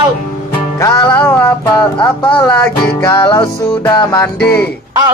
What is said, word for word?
Kalau apa, apalagi kalau sudah mandi.